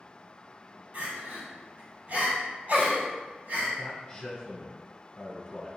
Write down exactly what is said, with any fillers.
That gentleman, I replied.